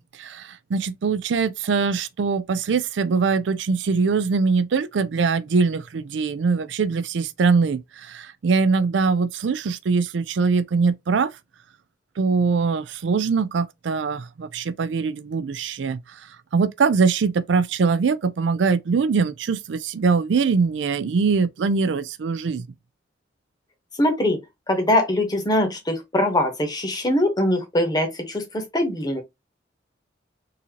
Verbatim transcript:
Значит, получается, что последствия бывают очень серьезными не только для отдельных людей, но и вообще для всей страны. Я иногда вот слышу, что если у человека нет прав, то сложно как-то вообще поверить в будущее. А вот как защита прав человека помогает людям чувствовать себя увереннее и планировать свою жизнь? Смотри, когда люди знают, что их права защищены, у них появляется чувство стабильности